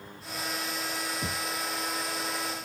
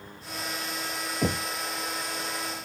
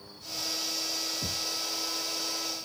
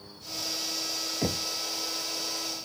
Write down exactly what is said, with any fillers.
(no speech)